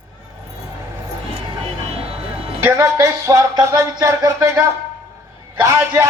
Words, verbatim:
त्यानं काही स्वार्थाचा विचार करते का? का जे